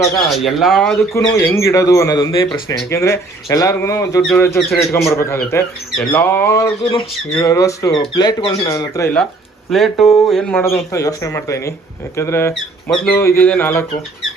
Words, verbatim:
ಇವಾಗ ಎಲ್ಲದಕ್ಕೂ ಹೆಂಗಿಡೋದು ಅನ್ನೋದೊಂದೇ ಪ್ರಶ್ನೆ. ಯಾಕೆಂದರೆ ಎಲ್ಲರಿಗೂ ದೊಡ್ಡ ದೊಡ್ಡ ಚೊಚ್ಚರೆ ಇಟ್ಕೊಂಬರ್ಬೇಕಾಗುತ್ತೆ. ಎಲ್ಲರಿಗೂ ಇರೋಷ್ಟು ಪ್ಲೇಟ್ಗಳು ನನ್ನ ಹತ್ರ ಇಲ್ಲ. ಪ್ಲೇಟು ಏನು ಮಾಡೋದು ಅಂತ ಯೋಚನೆ ಮಾಡ್ತಾಯಿನಿ. ಯಾಕೆಂದರೆ ಮೊದಲು ಇದಿದೆ ನಾಲ್ಕು,